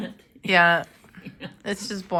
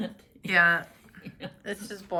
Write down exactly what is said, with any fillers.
Yeah. It's just boring.